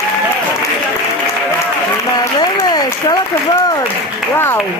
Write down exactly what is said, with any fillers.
מהממת, כל הכבוד, וואו.